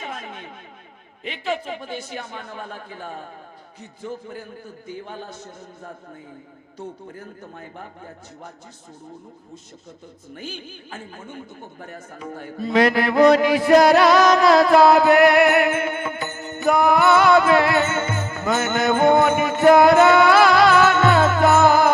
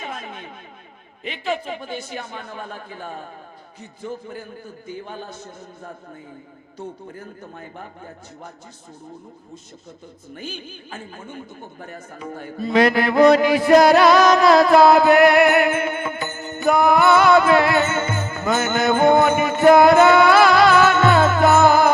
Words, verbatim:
एकच उपदेश या मानवाला केला की जोपर्यंत देवाला शरण जात नाही तोपर्यंत मायबाप या जीवाची सोडवणूक होऊ शकतच नाही. आणि म्हणून तुकोबऱ्या सांगतायत मैंने वो निशरण जावे जावे मन वो निशरण